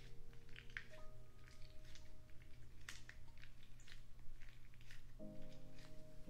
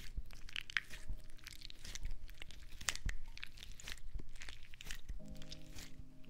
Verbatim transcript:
(no speech)